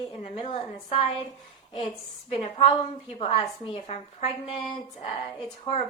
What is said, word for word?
in the middle and the side. It's been a problem. People ask me if I'm pregnant. Uh, it's horrible.